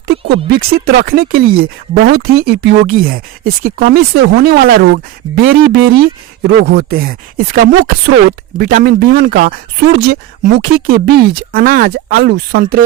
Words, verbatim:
मस्तिष्क को विकसित रखने के लिए बहुत ही उपयोगी है। इसकी कमी से होने वाला रोग बेरी बेरी रोग होते हैं। इसका मुख्य स्रोत विटामिन बी वन का सूरजमुखी के बीज, अनाज, आलू, संतरे